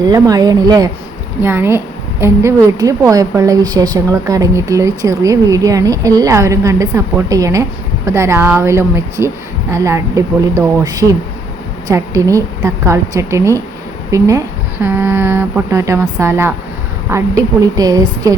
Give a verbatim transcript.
നല്ല മഴയാണല്ലേ. ഞാൻ എൻ്റെ വീട്ടിൽ പോയപ്പോഴുള്ള വിശേഷങ്ങളൊക്കെ അടങ്ങിയിട്ടുള്ളൊരു ചെറിയ വീഡിയോ ആണ്. എല്ലാവരും കണ്ട് സപ്പോർട്ട് ചെയ്യണേ. അപ്പോൾ ഇതാ രാവിലെ ഉമ്മച്ചി നല്ല അടിപൊളി ദോശയും ചട്ടിനി, തക്കാളി ചട്ടിനി, പിന്നെ പൊട്ടാറ്റോ മസാല, അടിപൊളി ടേസ്റ്റ്